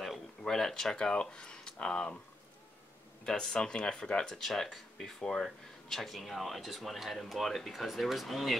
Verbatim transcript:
right at checkout. Um, that's something I forgot to check before checking out. I just went ahead and bought it because there was only a